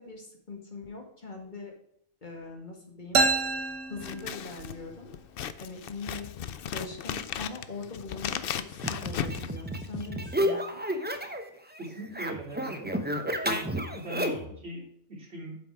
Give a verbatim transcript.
bir sıkıntım yok. Kendi e, nasıl diyeyim, hızında ilerliyorum. Hani iyi çalışkan ama orada bulunmak çok oluyor. Sen ne düşünüyorsun? Kesinlikle öyle. iki üç gün